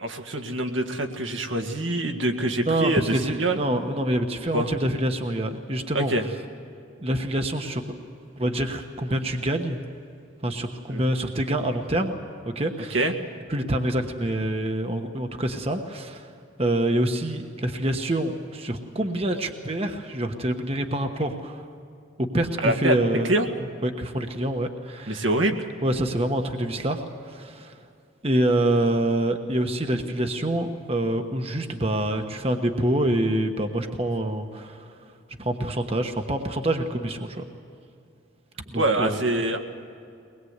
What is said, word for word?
En fonction du nombre de trades que j'ai choisi, de que j'ai Non, pris parce de qu'il y a di- Signal? non, non, mais il y a différents types Quoi? d'affiliation. Il y a justement Ok. l'affiliation sur, on va dire, combien tu gagnes, enfin, sur combien, sur tes gains à long terme, ok? Ok. Plus les termes exacts, mais en, en tout cas, c'est ça. Euh, il y a aussi l'affiliation sur combien tu perds, genre tu es rémunéré par rapport aux pertes À que, la fait, perte des euh, clients? ouais, que font les clients, ouais. Mais c'est horrible. Ouais, ça c'est vraiment un truc de vicelard. Et euh, il y a aussi l'affiliation euh, où juste bah, tu fais un dépôt et bah, moi je prends, euh, je prends un pourcentage, enfin pas un pourcentage mais une commission, tu vois. Ouais, Donc, ah, euh, c'est